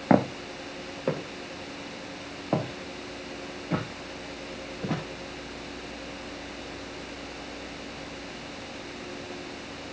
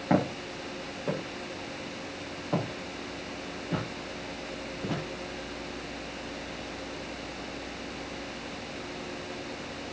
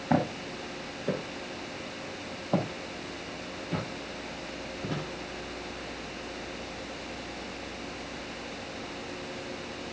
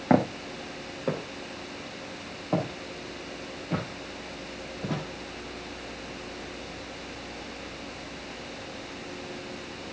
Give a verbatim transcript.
(no speech)